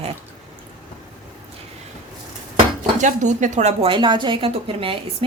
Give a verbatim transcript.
है। जब दूध में थोड़ा बॉयल आ जाएगा तो फिर मैं इसमें